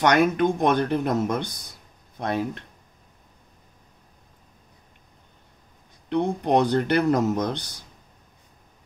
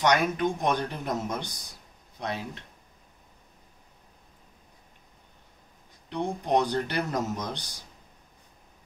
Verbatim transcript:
find two positive numbers, find two positive numbers